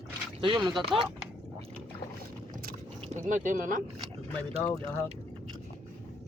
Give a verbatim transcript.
Tuyo man tato. Nagmay tayo, ma'am. Nagmay bitaw, gahap.